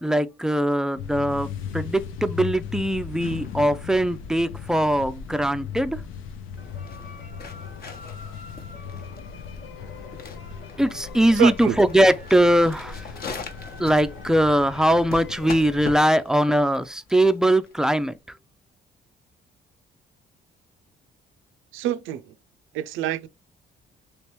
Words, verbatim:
like uh, the predictability we often take for granted. It's easy to Totally. forget uh, like uh, how much we rely on a stable climate. So true. It's like